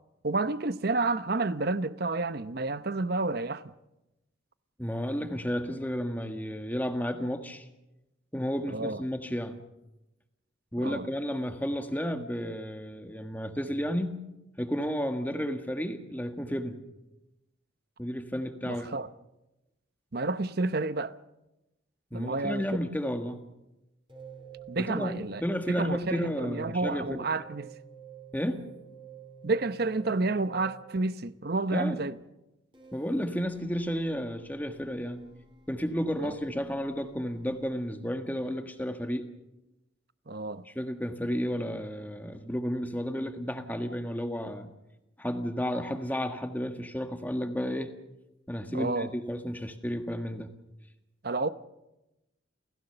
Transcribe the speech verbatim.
وبعدين كريستيانو عم- عمل البراند بتاعه، يعني ما يعتزل بقى ويريحنا. ما قال لك مش هيعتزل غير لما ي- يلعب مع ابنه ماتش، يكون هو ابنه في نفس اه. الماتش يعني. بيقول لك اه. كمان لما يخلص لعب آه، لما يعتزل يعني، هيكون هو مدرب الفريق اللي هيكون في ابنه، المدير الفني بتاعه بس يعني. خلاص، ما يروح يشتري فريق بقى لما هو المفروض يعني يعمل يعمل كده. كده والله. بيكهام طلع طلع في بيكهام هو لعيبه شاري انتر كتيره ميامي، هو شاريه هو فرقه. قاعد في ميسي. ايه؟ بيكهام شاري انتر ميامي وقاعد في ميسي، رونالدو يعمل اه، زيه. ما بقول لك في ناس كتير شاريه شاريه فرق يعني. كان في بلوجر مصري اه. مش عارف عمل له ضجه من ضجه من اسبوعين كده، وقال لك اشترى فريق. مش اه. فاكر كان فريق ايه ولا بلوجر مين، بس بعدها بيقول لك اتضحك عليه باين، ولا هو حد دع... حد زعل حد باين في الشركه، فقال لك بقى ايه، انا هسيب النادي اه. وخلاص ومش هشتري وكلام من ده. العب.